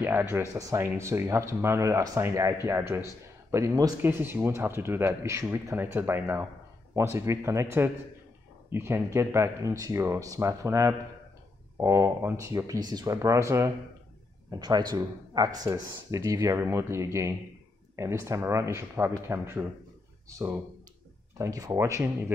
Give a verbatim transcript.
address assigned, so you have to manually assign the I P address. But in most cases, you won't have to do that. It should read connected by now. Once it read connected, you can get back into your smartphone app or onto your P C's web browser and try to access the D V R remotely again. And this time around, it should probably come through. So thank you for watching. If